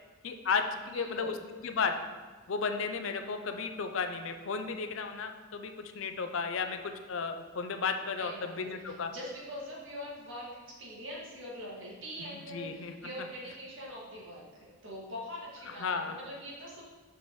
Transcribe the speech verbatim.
कि आज के मतलब उस दिन के बाद वो बंदे ने मेरे को कभी टोका नहीं। मैं फ़ोन भी देख रहा हूँ ना, तो भी कुछ नहीं टोका या मैं कुछ अ, फ़ोन पे बात कर रहा हूँ तब भी नहीं टोका। just because of your work experience, your loyalty and ji. your dedication of the work। तो बहुत अच्छी बात है, हाँ। मतलब ये तो सुन